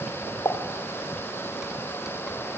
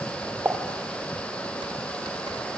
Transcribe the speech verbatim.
(no speech)